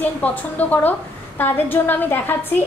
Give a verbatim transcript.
পছন্দ করো তাদের জন্য আমি দেখাচ্ছি।